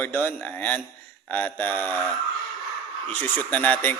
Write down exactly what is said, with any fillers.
doon. Ayan. At uh, isushoot na natin